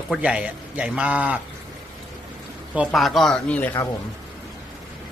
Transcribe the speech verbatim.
โคตรใหญ่อะใหญ่มากตัวปลาก็นี่เลยครับผม